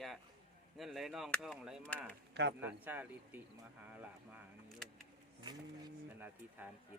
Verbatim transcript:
จะเงินไหลน่องท่องไหลมาครับนักชาลิติมหาลาภมหานิยมเป็นอธิษฐานจิต